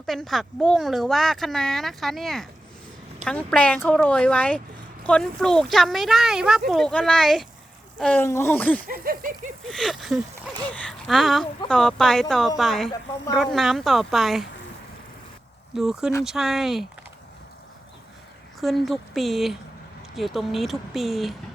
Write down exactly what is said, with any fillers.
เป็นผักบุ้งหรือว่าคะน้านะคะเนี่ยทั้งแปลงเขาโรยไว้คนปลูกจำไม่ได้ว่าปลูกอะไรเอองงอ้าวต่อไปต่อไปรดน้ำต่อไปดูขึ้นใช่ขึ้นทุกปีอยู่ตรงนี้ทุกปี